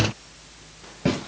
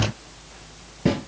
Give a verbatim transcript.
(no speech)